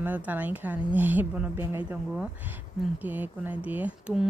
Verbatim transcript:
Mata talain khan nei bono bengai tongo ke kuna di tung